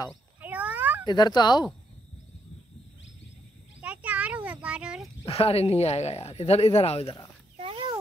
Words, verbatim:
Hello, इधर तो आओ। चाचा आ रहे हैं बाहर। अरे नहीं आएगा यार, इधर इधर आओ, इधर आओ।